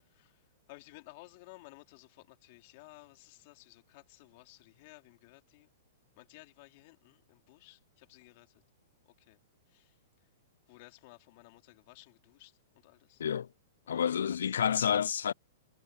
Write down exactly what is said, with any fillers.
Habe ich die mit nach Hause genommen, meine Mutter sofort natürlich, ja, was ist das, wieso Katze, wo hast du die her, wem gehört die? Meint, ja, die war hier hinten im Busch, ich habe sie gerettet. Okay. Wurde erstmal von meiner Mutter gewaschen, geduscht und alles. Ja. Aber so, die Katze hat's, hat